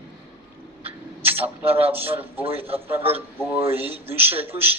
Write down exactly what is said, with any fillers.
আপনার আপনার বই আপনাদের বই দুইশো একুশ